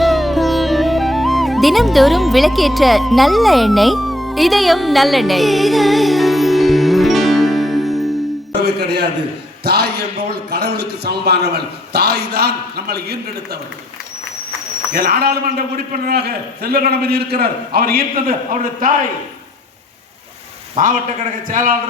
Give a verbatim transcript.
தினம்தோறும் விளக்கேற்ற நல்ல எண்ணெய் இதயம் நல்லெண்ணெய். கிடையாது. தாய் என்பவள் கடவுளுக்கு சமமானவள். தாய் தான் நம்மளை ஈன்றெடுத்தவள். என் நாடாளுமன்ற உறுப்பினராக செல்வ கணபதி இருக்கிறார். அவர் ஈர்த்தது அவருடைய தாய். மாவட்ட கழக செயலாளர்